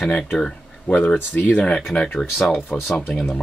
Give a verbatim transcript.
connector, whether it's the Ethernet connector itself or something in the